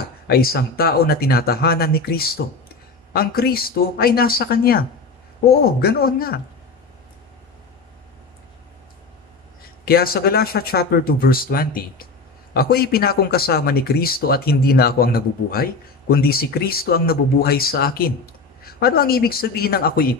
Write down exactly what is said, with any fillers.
ay isang tao na tinatahanan ni Kristo. Ang Kristo ay nasa kanya. Oo, ganoon nga. Kaya sa Galatia chapter two verse twenty, ako'y pinakong kasama ni Kristo at hindi na ako ang nabubuhay, kundi si Kristo ang nabubuhay sa akin. Ano ang ibig sabihin ng ako'y